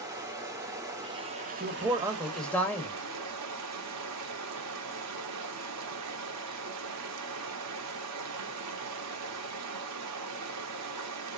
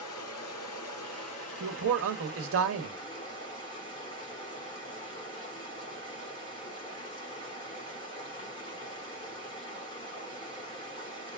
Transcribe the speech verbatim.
Your poor uncle is dying.